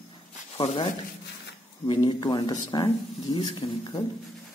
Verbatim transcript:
For that, we need to understand these chemical